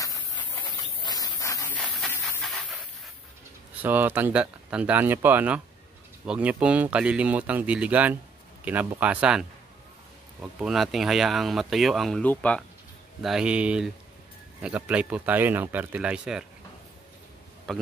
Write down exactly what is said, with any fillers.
So tanda, tandaan nyo po, ano, huwag nyo pong kalilimutang diligan kinabukasan. Huwag po nating hayaang matuyo ang lupa dahil nag-apply po tayo ng fertilizer.